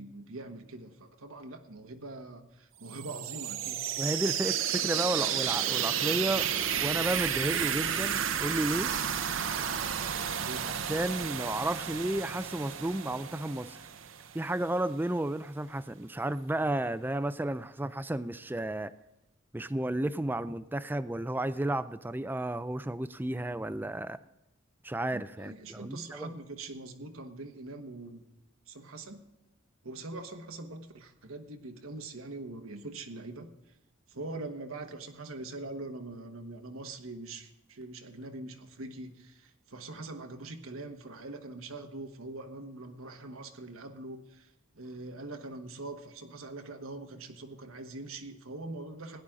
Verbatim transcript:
بيعمل كده. فطبعا لا، موهبه موهبه عظيمه اكيد. ما هي دي الف- الفكره بقى والع- والع- والعقليه. وانا بقى متضايق له جدا. قول لي ليه؟ عشان ما اعرفش ليه حاسه مصدوم مع منتخب مصر. في حاجه غلط بينه وبين حسام حسن، مش عارف بقى. ده مثلا حسام حسن مش مش مولفه مع المنتخب، ولا هو عايز يلعب بطريقه هو مش موجود فيها، ولا مش عارف يعني. يعني شفت فاهمني؟ التصريحات ما كانتش مظبوطه ما بين امام وحسام حسن، وبسبب حسام حسن برضه في الحاجات دي بيتقمص يعني وما بياخدش اللعيبه. فهو لما بعت لحسام حسن رساله قال له انا انا انا مصري، مش مش مش اجنبي، مش افريقي. فحسام حسن ما عجبوش الكلام، فراح قال لك انا مش هاخده. فهو امام لما راح المعسكر اللي قبله آه، قال لك انا مصاب. فحسام حسن قال لك لا، ده هو ما كانش مصاب وكان عايز يمشي. فهو الموضوع دخل